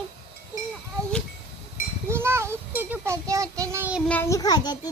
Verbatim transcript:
ये ना इसके जो पैसे होते हैं ना ये मैं नहीं खा जाती।